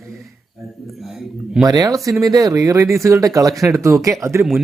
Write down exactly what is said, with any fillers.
മലയാള സിനിമയിലെ re റിലീസുകളുടെ collection എടുത്തു നോക്കി അതിൽ മുൻ